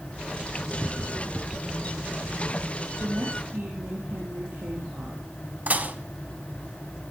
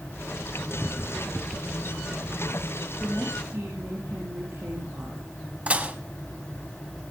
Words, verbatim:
The next evening Henry came home.